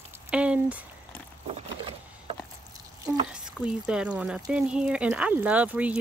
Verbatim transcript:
And squeeze that on up in here. And I love reusing